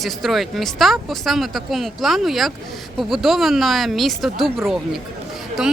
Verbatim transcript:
Строять міста по саме такому плану, як побудоване місто Дубровник.